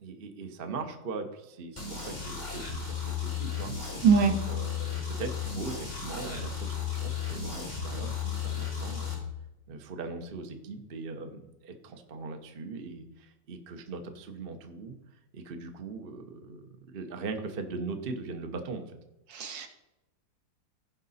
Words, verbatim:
Et et et ça marche, quoi. Et puis c'est c'est pour ça que je je je suis dans cette optique, hein. Mouais. Heu, peut-être qu'il faut effectivement la proscription, c'est vraiment l'expérience qui dit: «Bah, maintenant, heu, faut l'annoncer aux équipes et hem, être transparent là-dessus et et que je note absolument tout» et que du coup, heu, le rien que le fait de noter devienne le bâton, en fait.